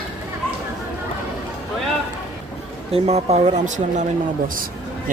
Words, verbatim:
Yung mga power arms lang namin mga boss.